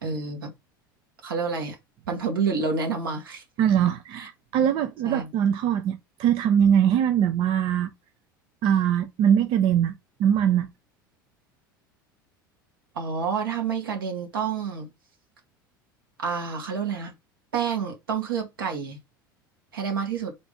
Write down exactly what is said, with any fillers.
เออ แบบ เขาเรียกว่าอะไรอะ บรรพบุรุษเราแนะนำมา อ้าว เหรอ? อ้าว แล้วแบบ แใลช้วแบบ่ ตอนทอดเนี่ย เธอทำยังไงให้มันแบบว่า อ่า มันไม่กระเด็นน่ะ น้ำมันน่ะ? อ๋อ ถ้าไม่กระเด็นต้อง อ่า เขาเรียกว่าไรนะ แป้งต้องเคลือบไก่ให้ได้มากที่สุด